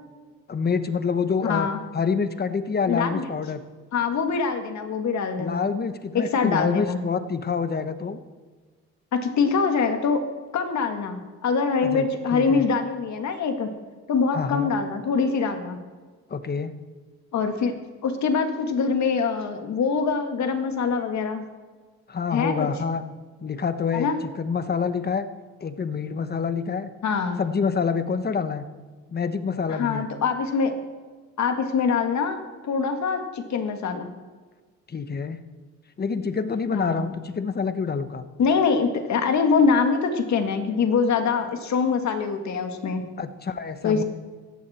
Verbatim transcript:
मिर्च मतलब वो जो अ, हाँ, हरी मिर्च काटी थी या लाल लाल मिर्च मिर्च। पाउडर? हाँ वो भी डाल देना, वो भी डाल देना। लाल मिर्च कितना, एक साथ क्योंकि डाल लाल मिर्च देना। बहुत तीखा हो जाएगा तो। अच्छा तीखा हो जाएगा तो कम डालना। अगर हरी अच्छा मिर्च, हरी ठीक है। मिर्च डाली हुई है ना एक, तो हाँ बहुत कम हाँ। डालना, थोड़ी सी डालना। ओके। और फिर उसके बाद कुछ घर में अ, वो होगा गरम मसाला वगैरह, हाँ है होगा कुछ? हाँ। लिखा तो है है, ना? एक चिकन मसाला लिखा है, एक पे मीट मसाला लिखा है, सब्जी हाँ मसाला भी कौन सा डालना है? मैजिक मसाला भी है। हाँ, तो आप इसमें आप इसमें डालना थोड़ा सा चिकन मसाला। ठीक है, लेकिन चिकन तो नहीं बना रहा हूँ तो हाँ, चिकन मसाला क्यों डालूंगा? नहीं नहीं, त- अरे वो नाम ही तो चिकन है, क्योंकि वो ज्यादा स्ट्रॉन्ग मसाले होते हैं उसमें। अच्छा तो ऐसा। इस